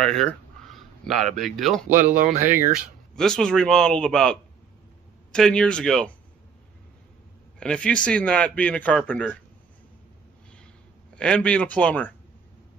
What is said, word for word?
right here. Not a big deal, let alone hangers. This was remodeled about ten years ago. And if you've seen that being a carpenter and being a plumber,